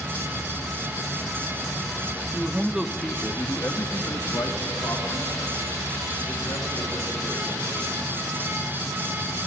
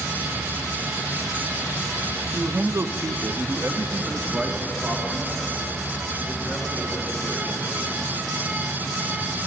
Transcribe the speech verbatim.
To him those people who do everything that is right and proper,